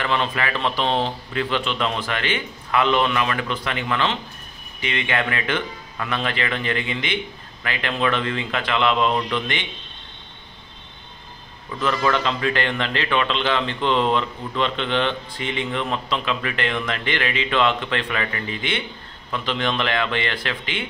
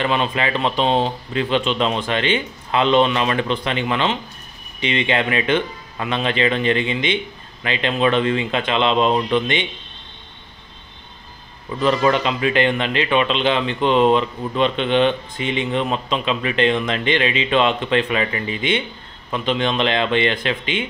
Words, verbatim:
మనం ఫ్లాట్ మొత్తం బ్రీఫ్గా చూద్దాం ఒకసారి. హాల్లో ఉన్నామండి ప్రస్తుతానికి మనం. టీవీ క్యాబినెట్ అందంగా చేయడం జరిగింది. నైట్ టైం కూడా వ్యూ ఇంకా చాలా బాగుంటుంది. వుడ్ వర్క్ కూడా కంప్లీట్ అయి ఉందండి. టోటల్గా మీకు వర్క్ వుడ్ వర్క్ సీలింగ్ మొత్తం కంప్లీట్ అయి ఉందండి. రెడీ టు ఆక్యుపై ఫ్లాట్ అండి ఇది. పంతొమ్మిది వందల యాభై ఎస్ఎఫ్టీ.